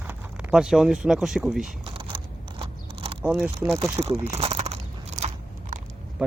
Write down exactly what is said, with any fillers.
Patrzcie, on już tu na koszyku wisi. On już tu na koszyku wisi.